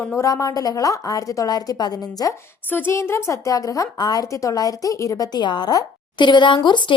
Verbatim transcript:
തൊണ്ണൂറാം ആണ്ട് ലഹള ആയിരത്തി തൊള്ളായിരത്തി പതിനഞ്ച്, ശുചീന്ദ്രം സത്യാഗ്രഹം ആയിരത്തി തൊള്ളായിരത്തി ഇരുപത്തി ആറ്, തിരുവിതാംകൂർ സ്റ്റേറ്റ്